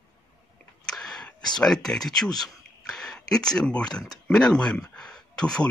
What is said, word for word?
السؤال التالت choose. It's important من المهم to follow